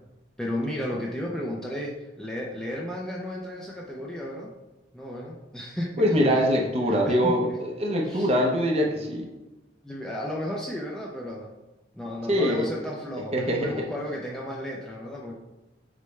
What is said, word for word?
Pero mira, lo que te iba a preguntar es, ¿leer, leer mangas no entra en esa categoría, ¿verdad? No, ¿verdad? Pues mira, es lectura, digo, es lectura, yo diría que sí. A lo mejor sí, ¿verdad? Pero no, no, no debo ser tan Sí. flojo, pues no me busco algo que tenga más letras, ¿verdad? Porque